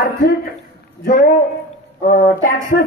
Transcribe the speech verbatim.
आर्थिक जो टैक्सेस